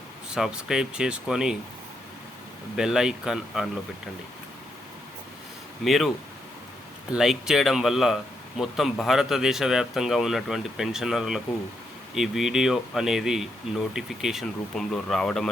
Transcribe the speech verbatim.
Subscribe చేసుకొని bell icon ఆన్లో పెట్టండి. మీరు లైక్ చేయడం వల్ల మొత్తం భారతదేశ వ్యాప్తంగా ఉన్నటువంటి పెన్షనర్లకు ఈ వీడియో అనేది నోటిఫికేషన్ రూపంలో రావడం